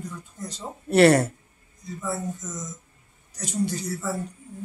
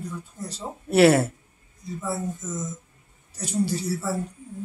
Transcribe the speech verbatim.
이걸 통해서 예. 일반 그 대중들이 일반